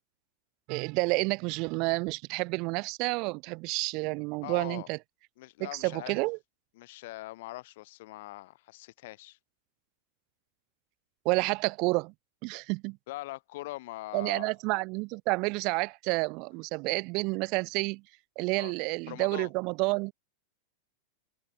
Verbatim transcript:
ده لانك مش ما مش بتحب المنافسه وما بتحبش يعني موضوع ان اه، انت مش لا مش تكسب عارف، وكده؟ مش ما اعرفش، بس ما حسيتهاش. ولا حتى الكوره؟ لا لا الكوره ما. يعني انا اسمع ان انتوا بتعملوا ساعات مسابقات بين مثلا سي اللي هي آه، في الدوري رمضان. الرمضاني.